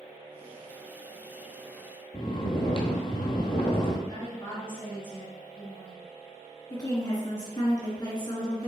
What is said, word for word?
The king has most kindly placed a little